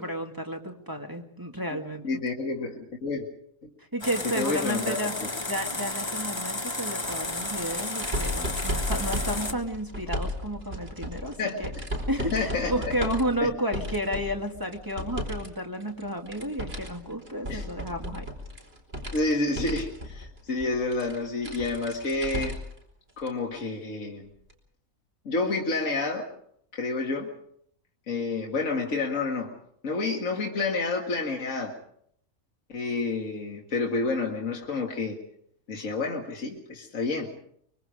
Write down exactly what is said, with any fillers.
preguntarle a tus padres, realmente. Y tengo que, pe- tengo que- Y que tengo que seguramente ya, preguntarle. ya, ya en ese momento se le acabaron los videos y que no, no, esta- no estamos tan inspirados como con el primero, así que busquemos uno cualquiera ahí al azar y que vamos a preguntarle a nuestros amigos y el que nos guste se lo dejamos ahí. Sí, sí, sí, sí, es verdad, ¿no? Sí, y además que como que yo fui planeado, creo yo. Eh, bueno, mentira, no, no, no. No fui, no fui planeado, planeado. Eh, pero pues bueno, al menos como que decía, bueno, pues sí, pues está bien.